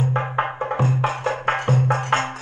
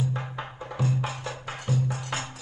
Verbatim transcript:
(no speech)